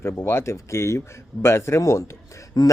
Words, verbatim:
прибувати в Київ без ремонту.